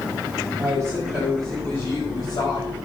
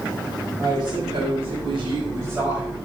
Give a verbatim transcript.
Uh, similar to what you saw.